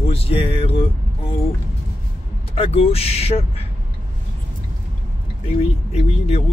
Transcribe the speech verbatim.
Rosière en haut à gauche. Et oui, et oui, les routes.